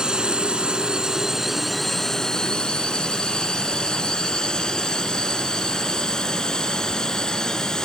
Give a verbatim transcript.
(no speech)